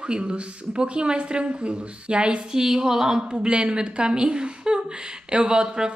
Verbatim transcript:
tranquilos, um pouquinho mais tranquilos. E aí se rolar um publi no meio do caminho, eu volto pra